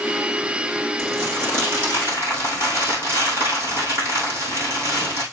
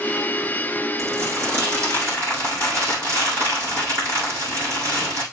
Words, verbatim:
(no speech)